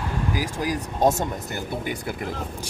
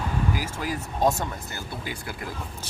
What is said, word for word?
Taste wise awesome है स्नेहल, तुम test करके देखो।